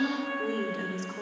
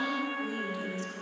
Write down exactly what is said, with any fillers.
Oui, d'accord.